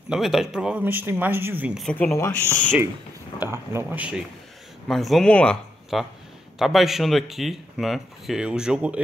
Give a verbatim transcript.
Na verdade, provavelmente tem mais de vinte, só que eu não achei, tá? Não achei. Mas vamos lá, tá? Tá baixando aqui, né? Porque o jogo...